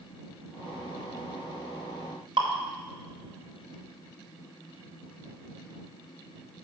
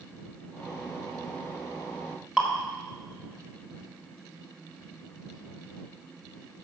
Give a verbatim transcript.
(no speech)